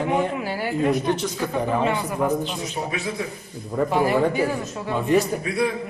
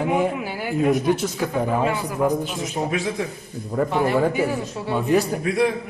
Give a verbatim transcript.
моето мнение е грешно. Юридическата реалност е това различна. Защо обиждате? Добре, проверете. Ма вие сте...